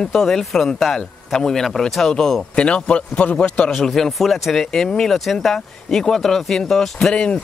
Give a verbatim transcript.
del frontal. Está muy bien aprovechado todo. Tenemos por, por supuesto resolución Full H D en mil ochenta y cuatrocientos treinta